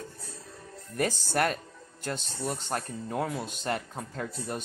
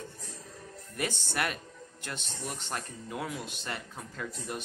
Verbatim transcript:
This set just looks like a normal set compared to those